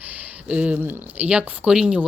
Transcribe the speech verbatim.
як вкорінювати